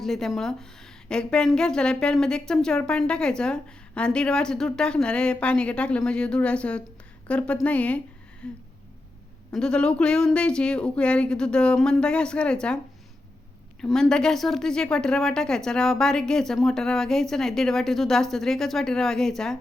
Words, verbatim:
त्यामुळं एक पॅन घेतलेला आहे. पॅनमध्ये एक चमच्यावर पाणी टाकायचं आणि दीड वाटी दूध टाकणार आहे. पाणी टाकलं म्हणजे दूध असं करपत नाही आहे. दुधाला उकळी येऊन द्यायची. उकळी आली की दूध मंद गॅस करायचा. मंद गॅसवरतीच एक वाटी रवा टाकायचा. रवा बारीक घ्यायचा, मोठा रवा घ्यायचा नाही. दीड वाटी दूध असतं तर एकच वाटी रवा घ्यायचा.